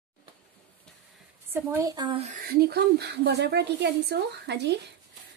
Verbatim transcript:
So, I uh, Nikom Bazar para kiki adiso, Aji.